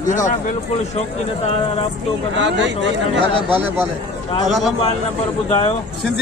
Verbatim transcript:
बिल्कुल शौक़ीन तां राब्तो कंदा भले भले मोबाइल नंबर ॿुधायो।